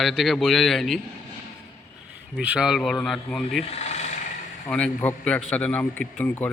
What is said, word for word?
বাইরে থেকে বোঝা যায়নি, বিশাল বড় নাট মন্দির, অনেক ভক্ত একসাথে নাম কীর্তন করে।